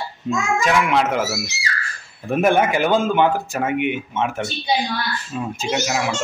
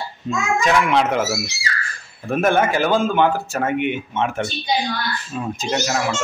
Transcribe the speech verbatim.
ಹ್ಞೂ ಚೆನ್ನಾಗಿ ಮಾಡ್ತಾಳೆ ಅದೊಂದು ಅದೊಂದಲ್ಲ ಕೆಲವೊಂದು ಮಾತ್ರ ಚೆನ್ನಾಗಿ ಮಾಡ್ತಾಳೆ. ಹ್ಞೂ ಚಿಕನ್ ಚೆನ್ನಾಗಿ ಮಾಡ್ತಾಳೆ.